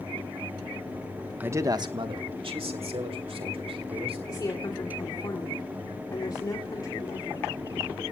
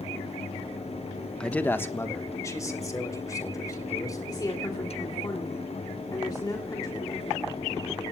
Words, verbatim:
I did ask Mother. She said sailors were soldiers. See, I come from California, and there's no country like it.